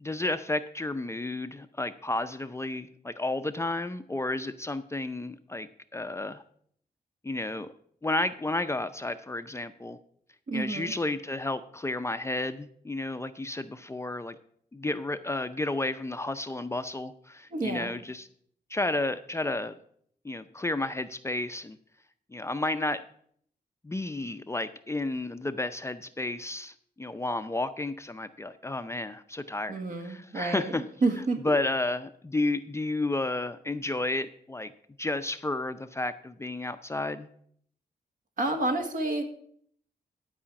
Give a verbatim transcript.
Does it affect your mood, like, positively, like, all the time? Or is it something like, uh, you know when I when I go outside, for example, you know, it's Mhm. usually to help clear my head, you know, like you said before, like, get ri uh, get away from the hustle and bustle, you Yeah. know, just try to try to, you know, clear my head space, and, you know, I might not be, like, in the best headspace, you know, while I'm walking 'cause I might be like, "Oh, man, I'm so tired." Mhm, right. But, uh, do you do you, uh, enjoy it, like, just for the fact of being outside? Uh, honestly